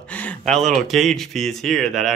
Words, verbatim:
that little cage piece here that